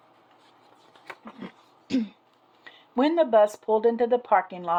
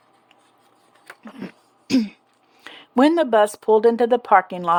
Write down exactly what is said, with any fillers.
When the bus pulled into the parking lot,